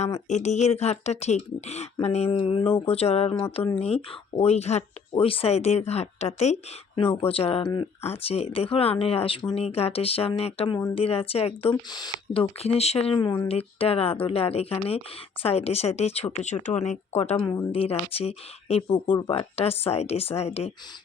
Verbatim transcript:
এদিকের ঘাটটা ঠিক মানে নৌকো চড়ার মতন নেই, ওই ঘাট ওই সাইডের ঘাটটাতেই নৌকো চড়ান আছে। দেখো রানী রাসমণি ঘাটের সামনে একটা মন্দির আছে, একদম দক্ষিণেশ্বরের মন্দিরটার আদলে। আর এখানে সাইডে সাইডে ছোট ছোট অনেক কটা মন্দির আছে এই পুকুর পাড়টার সাইডে সাইডে।